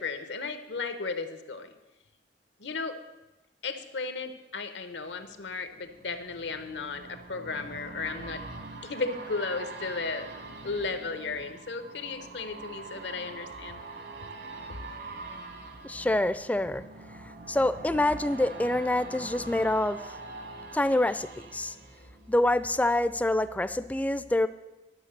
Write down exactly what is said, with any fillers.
friends, and I like where this is going. You know, explain it. I, I know I'm smart, but definitely I'm not a programmer, or I'm not even close to the level you're in. So could you explain it to me so that I understand? Sure, sure. So imagine the internet is just made of tiny recipes. The websites are like recipes, they're